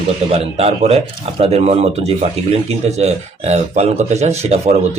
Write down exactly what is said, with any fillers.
করতে পারেন। তারপরে আপনাদের মন মতন যে পাখিগুলি কিনতে পালন করতে চান সেটা পরবর্তী